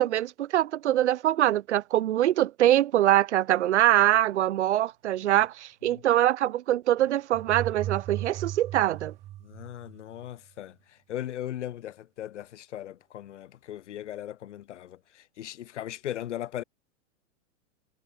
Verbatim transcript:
menos porque ela tá toda deformada, porque ela ficou muito tempo lá, que ela estava na água, morta já. Então ela acabou ficando toda deformada, mas ela foi ressuscitada. Ah, nossa. Eu, eu lembro dessa, de- dessa história quando é porque eu vi a galera comentava e, e ficava esperando ela